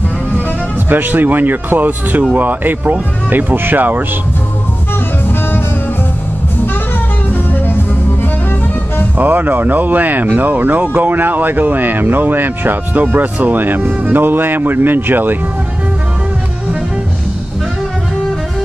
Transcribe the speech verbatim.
especially when you're close to uh, April, April showers. Oh no, no lamb, no, no going out like a lamb, no lamb chops, no breast of lamb, no lamb with mint jelly.